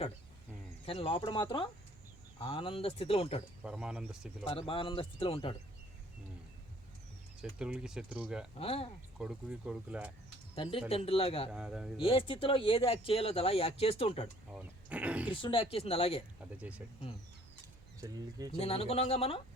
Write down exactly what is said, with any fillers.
ఉంటాడు, కానీ లోపల మాత్రం ఆనంద స్థితిలో ఉంటాడు, పరమానంద స్థితిలో పరమానంద స్థితిలో ఉంటాడు. శత్రువులకి శత్రువుగా, కొడుకుకి కొడుకులా, తండ్రికి తండ్రిలాగా, ఏ స్థితిలో ఏది యాక్ట్ చేయాలో అలా యాక్ట్ చేస్తూ ఉంటాడు. అవును, కృష్ణుడు యాక్ట్ చేసింది అలాగే, అదే చేశాడు. నేను అనుకున్నాగా మనం